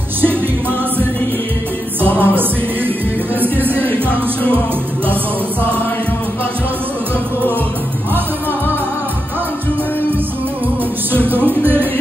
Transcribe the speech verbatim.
Şimdi mazini sana sevdim eskisi kamçu la solsayo la çözü de bu adına kamçu mevzu sürdüm deri